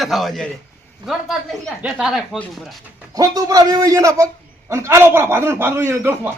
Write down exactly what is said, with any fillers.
ખાવા જાય ગણતા જ નહીં લે તારે ખોદ ઉપરા ખોદ ઉપરા બે હોય એના પગ અને કાલો પર ભાદરો ભાદરો એને ગળમાં